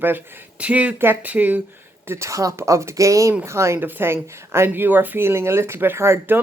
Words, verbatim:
but to get to the top of the game kind of thing, and you are feeling a little bit hard done